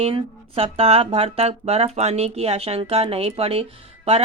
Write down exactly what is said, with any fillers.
तीन सप्ताह भर तक बर्फ पानी की आशंका नहीं पड़ी, पर